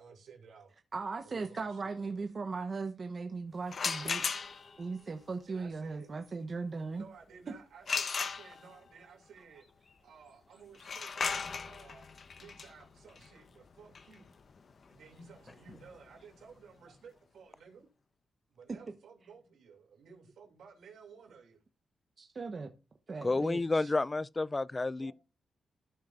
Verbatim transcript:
Send it out. I said stop writing me before my husband made me block you, bitch. And you said fuck you and your husband. I said you're done. No, I did not. I said, I said no, I did. I said, uh, I'm gonna respect big time for some shit, but fuck you. And then you something you done. I just told them respect the fuck nigga. But now fuck both of you. I'm giving a fuck about now one of you. Shut up. Cole, when you gonna drop my stuff out? Cause I leave.